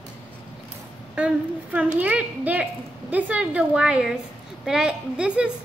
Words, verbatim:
Um, from here, there, these are the wires, but I, this is